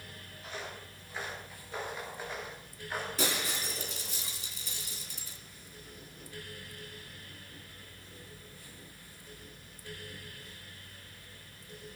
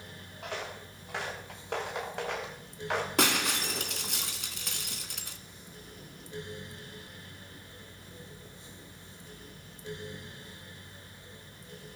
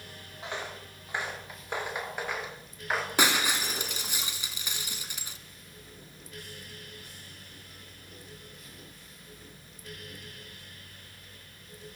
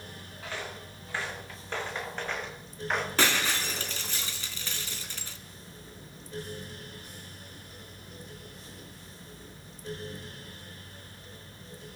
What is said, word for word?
(no speech)